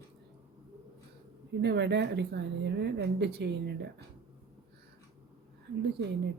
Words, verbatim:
പിന്നെ ഇവിടെ ഒരു കാര്യം രണ്ട് ചെയിൻ ഇടുക രണ്ട് ചെയിൻ ഇട്ട്